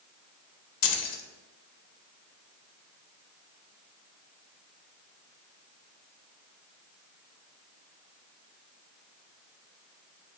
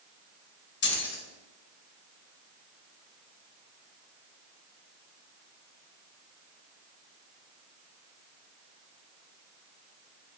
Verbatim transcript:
(no speech)